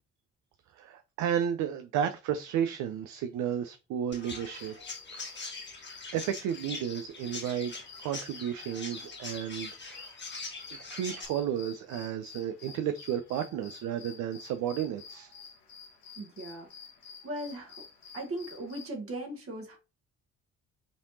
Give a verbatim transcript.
And uh, that frustration signals poor leadership. Effective leaders invite contributions and treat followers as uh, intellectual partners rather than subordinates. Yeah. Well, I think which again shows